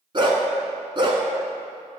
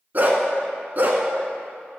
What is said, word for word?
(no speech)